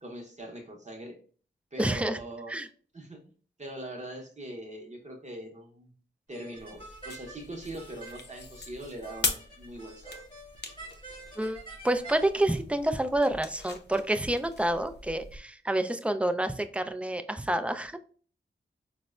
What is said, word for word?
con mis carne con sangre, pero pero la verdad es que yo creo que en un término, o sea, sí cocido, pero no tan cocido, le da un muy buen sabor. Pues puede que sí tengas algo de razón, porque sí he notado que a veces cuando uno hace carne asada,